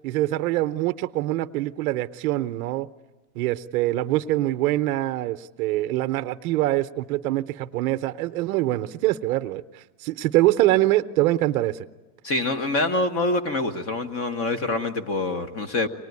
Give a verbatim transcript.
y se desarrolla mucho como una película de acción, ¿no? Y este, la música es muy buena, este, la narrativa es completamente japonesa, es, es muy bueno, sí tienes que verlo. Eh. Si, si te gusta el anime, te va a encantar ese. Sí, no, en verdad no, no dudo que me guste, solamente no, no lo he visto realmente por, no sé,